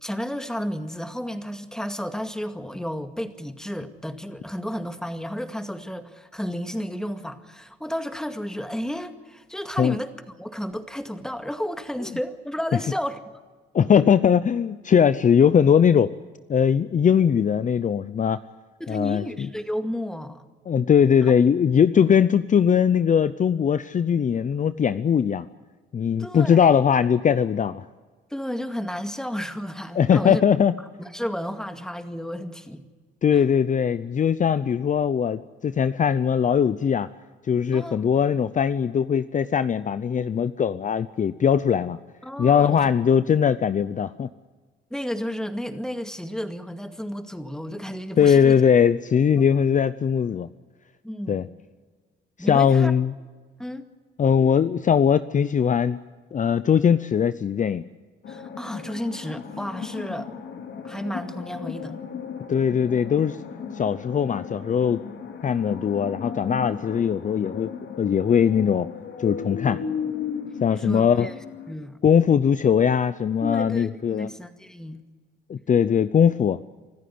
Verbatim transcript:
前面这个是他的名字，后面他是 Castle，但是有有被抵制的这很多很多翻译，然后这个 Castle 是很灵性的一个用法。我当时看的时候就觉得，哎，就是它里面的梗我可能都 get 不到，然后我感觉我不知道在笑什么。确实有很多那种呃英语的那种什么就他呃英语式的幽默，嗯，对对对，有就跟就就跟那个中国诗句里的那种典故一样，你不知道的对话你就 get 不到。对，就很难笑出来。那我就可能是文化差异的问题。对对对，你就像比如说我之前看什么《老友记》啊，就是很哦多那种翻译都会在下面把那些什么梗啊给标出来嘛，你要的哦，我觉得话你就真的感觉不到。那个就是那那个喜剧的灵魂在字幕组了，我就感觉已经不是对一个节对对，喜剧灵魂就在字幕组。嗯，对，你会看？像嗯嗯，我像我挺喜欢呃周星驰的喜剧电影。啊，周星驰，哇，是还蛮童年回忆的。对对对，都是小时候嘛，小时候看的多，然后长大了其实有时候也会呃也会那种就是重看，像什是的，我么也是。功夫足球呀，什么那对对，类个似的电影。对对功夫，